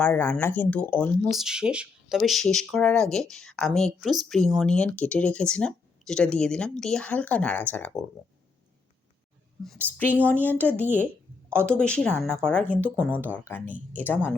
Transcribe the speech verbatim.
আর রান্না কিন্তু অলমোস্ট শেষ। তবে শেষ করার আগে আমি একটু স্প্রিং অনিয়ন কেটে রেখেছিলাম, যেটা দিয়ে দিলাম, দিয়ে হালকা নাড়াচাড়া করব। স্প্রিং অনিয়নটা দিয়ে অত বেশি রান্না করার কিন্তু কোনো দরকার নেই, এটা মানুষ